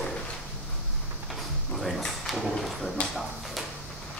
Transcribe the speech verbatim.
ございます。ご報告しておりました。